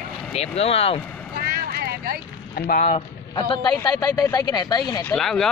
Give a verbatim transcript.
Đẹp đúng không? Wow, ai làm vậy? Anh Bò. À, tí tí tí tí tí cái này tí cái này tí. Làm